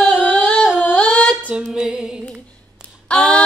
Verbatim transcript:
to me. I